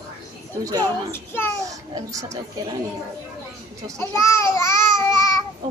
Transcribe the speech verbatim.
توجع. الرصاص أوكي راني توصل.